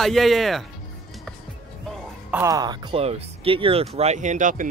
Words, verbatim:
Uh, yeah, yeah, yeah. Ah, close. Get your right hand up and